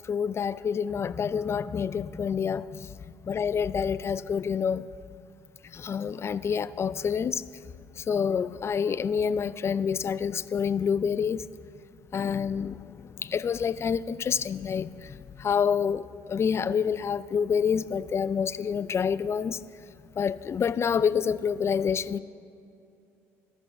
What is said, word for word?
fruit that we did not that is not native to India, but I read that it has good, you know, um, antioxidants. So I, me and my friend, we started exploring blueberries, and it was like kind of interesting, like how we have we will have blueberries, but they are mostly, you know, dried ones. But but now because of globalization,